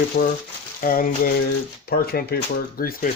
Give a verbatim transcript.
paper and the parchment paper, grease paper.